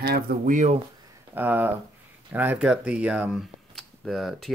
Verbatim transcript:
have the wheel, uh, and I've got the um, the T